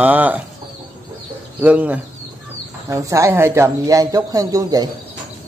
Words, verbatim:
à, lưng nè, hàng sái hơi trầm gì gian chút hơn chú chị.